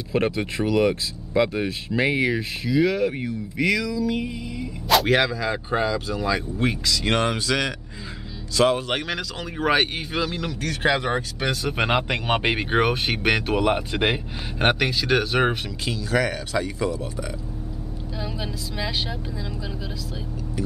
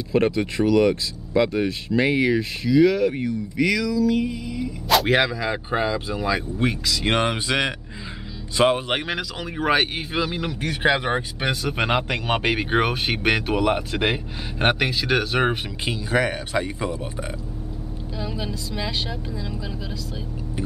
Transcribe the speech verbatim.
Put up the Trulux. About to measure up, you feel me? We haven't had crabs in like weeks, you know what I'm saying? So I was like, man, it's only right, you feel me? These crabs are expensive, and I think my baby girl, she been through a lot today, and I think she deserves some king crabs. How you feel about that? I'm gonna smash up and then I'm gonna go to sleep.